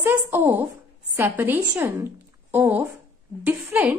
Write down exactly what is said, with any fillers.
process of separation of different